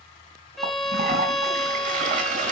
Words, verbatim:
(no speech)